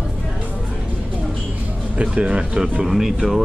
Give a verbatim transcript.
Este es nuestro turnito